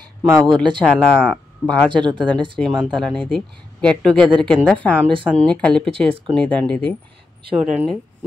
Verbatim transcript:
మా ఊర్లో చాలా బాగా జరుగుతుందండి శ్రీమంతాలు అనేది. గెట్ టుగెదర్ కింద ఫ్యామిలీస్ అన్నీ కలిపి చేసుకునేదండి ఇది. చూడండి